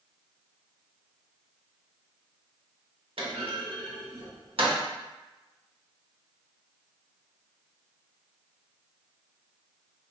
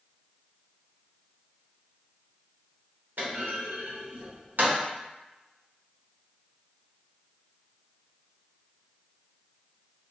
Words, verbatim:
(no speech)